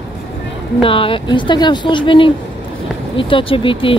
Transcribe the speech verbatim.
na Instagram službeni i to će biti